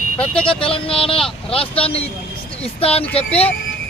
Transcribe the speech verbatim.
ప్రత్యేక తెలంగాణ రాష్ట్రాన్ని ఇస్తా అని చెప్పి